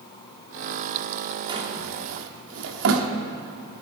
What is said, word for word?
(no speech)